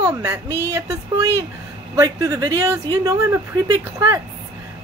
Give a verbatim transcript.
all met me at this point, like through the videos, you know I'm a pretty big klutz.